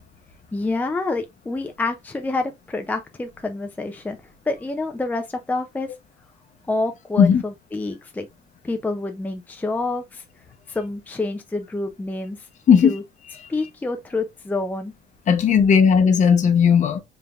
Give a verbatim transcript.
Yeah, like we actually had a productive conversation. But you know, the rest of the office, awkward for weeks. Like people would make jokes, some changed the group names to speak your truth zone. At least they had a sense of humor.